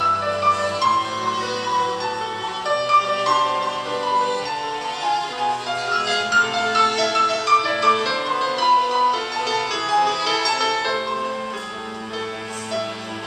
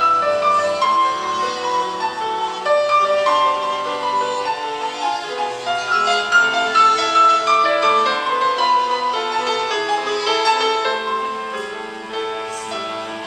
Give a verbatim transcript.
(no speech)